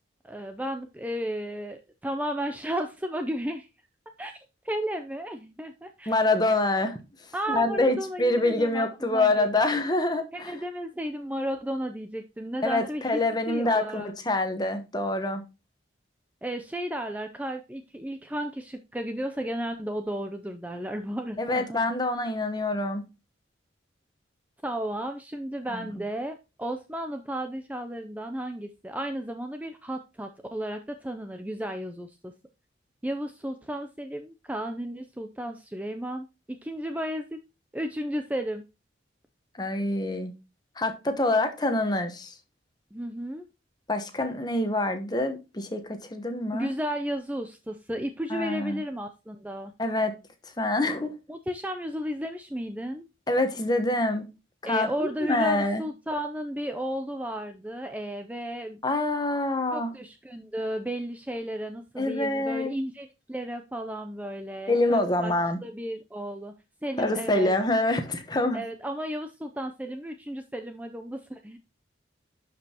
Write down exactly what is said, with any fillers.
Eee, ben, eee, tamamen şansıma güveniyorum. Pele mi? Maradona. A! Bende Maradona'yı hiçbir bilgim bilmiyordum, yoktu bu aklıma arada. gelir. Pele demeseydim Maradona diyecektim. Nedense Evet, bir Pele benim hissi de aklımı olarak. çeldi. Doğru. Eee, şey derler, kalp ilk ilk hangi şıkka gidiyorsa genelde o doğrudur derler bu Evet, arada. ben de ona inanıyorum. Tamam, şimdi ben Tamam. de Osmanlı padişahlarından hangisi aynı zamanda bir hattat olarak da tanınır, güzel yazı ustası? Yavuz Sultan Selim, Kanuni Sultan Süleyman, ikinci Bayezid, üçüncü Selim. Ay. Hattat olarak tanınır. Hı hı. Başka ne vardı? Bir şey kaçırdım mı? Güzel yazı ustası. İpucu Ha, verebilirim aslında. evet, lütfen. Muhteşem Yüzyıl'ı izlemiş miydin? Evet, izledim. Ee, Katil orada Hürrem mi? Sultan'ın bir oğlu vardı ee, ve çok Aa, düşkündü belli şeylere, nasıl diyeyim, böyle evet. inceliklere falan, böyle Selim o kız zaman. saçlı bir oğlu. Selim, Sarı evet. Selim. Evet, tamam. Evet ama Yavuz Sultan Selim mi? Üçüncü Selim, hadi onu da söyle.